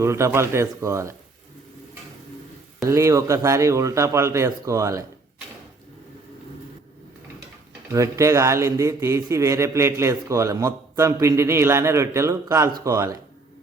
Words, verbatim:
ఉల్టా పల్ట వేసుకోవాలి. మళ్ళీ ఒకసారి ఉల్టా పల్ట వేసుకోవాలి. రొట్టె కాలింది, తీసి వేరే ప్లేట్లో వేసుకోవాలి. మొత్తం పిండిని ఇలానే రొట్టెలు కాల్చుకోవాలి.